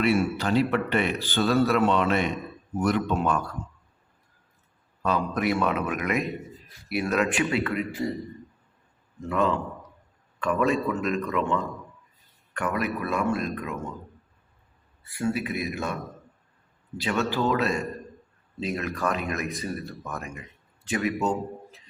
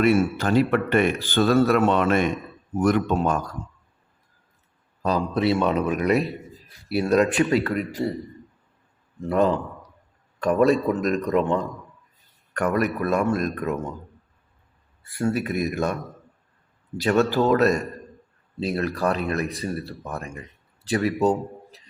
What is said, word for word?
அவரின் தனிப்பட்ட சுதந்திரமான விருப்பமாகும். ஆம் பிரியமானவர்களே, இந்த ரட்சிப்பை குறித்து நாம் கவலை கொண்டிருக்கிறோமா, கவலை கொள்ளாமல் இருக்கிறோமா? சிந்திக்கிறீர்களா? ஜெபத்தோடு நீங்கள் காரியங்களை சிந்தித்து பாருங்கள். ஜெபிப்போம்.